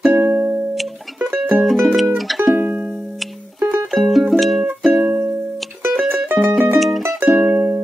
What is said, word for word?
(no speech)